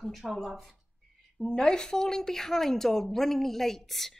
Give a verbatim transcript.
control of. No falling behind or running late.